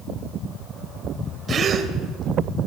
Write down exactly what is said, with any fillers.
(no speech)